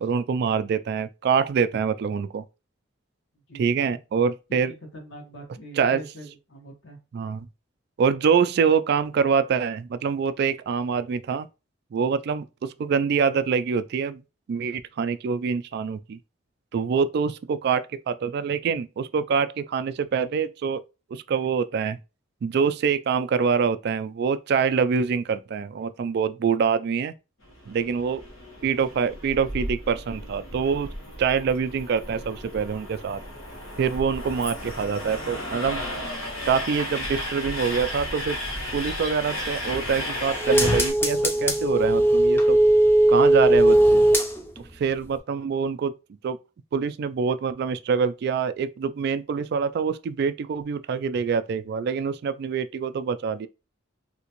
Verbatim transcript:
और उनको मार देता है, काट देता है मतलब उनको। जी। ठीक है, और फिर बड़ी खतरनाक बात है, ये चाहे, देश में आम होता है। हाँ, और जो उससे वो काम करवाता है, मतलब वो तो एक आम आदमी था, वो मतलब उसको गंदी आदत लगी होती है मीट खाने की, वो भी इंसानों की। तो वो तो उसको काट के खाता था, लेकिन उसको काट के खाने से पहले जो उसका वो होता है, जो उससे काम करवा रहा होता है, वो चाइल्ड अब्यूजिंग करता है। वो मतलब बहुत बूढ़ा आदमी है, लेकिन वो पीडोफाइ पीडोफिलिक पर्सन था, तो वो चाइल्ड अब्यूजिंग करता है सबसे पहले उनके साथ, फिर वो उनको मार के खा जाता है। तो मतलब काफी ये जब डिस्टर्बिंग हो गया था, तो फिर पुलिस वगैरह से वो तहकीकात करने लगी कि ऐसा कैसे हो रहा है, मतलब ये सब कहाँ जा रहे हैं बच्चे। तो फिर मतलब वो उनको, जो पुलिस ने बहुत मतलब स्ट्रगल किया। एक जो मेन पुलिस वाला था, वो उसकी बेटी को भी उठा के ले गया था एक बार, लेकिन उसने अपनी बेटी को तो बचा लिया।